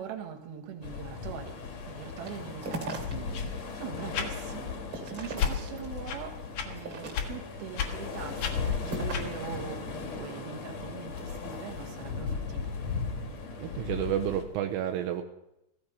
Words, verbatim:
Ora no, comunque nei laboratori. I laboratori sono bravissimi, ci se non ci fossero loro eh, tutte le attività che io o intrattenimento simile non sarebbero fattibili. Perché dovrebbero pagare i lavoratori.